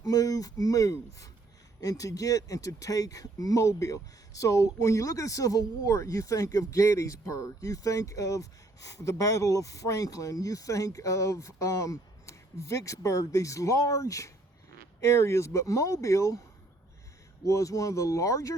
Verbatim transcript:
move, move, and to get and to take Mobile. So when you look at the Civil War, you think of Gettysburg, you think of the Battle of Franklin, you think of um, Vicksburg, these large areas, but Mobile was one of the larger